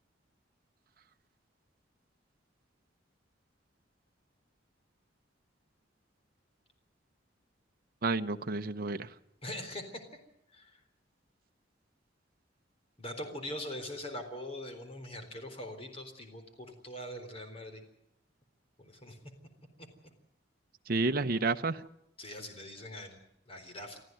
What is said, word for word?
Ay, no, con ese no era. Dato curioso, ese es el apodo de uno de mis arqueros favoritos, Thibaut Courtois del Real Madrid. Por eso- Sí, la jirafa. Sí, así le dicen a él, la jirafa.